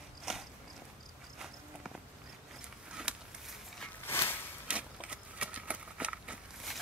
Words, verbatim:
(no speech)